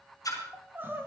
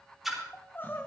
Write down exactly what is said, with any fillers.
(no speech)